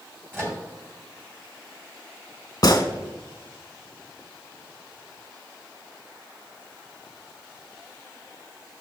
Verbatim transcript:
(no speech)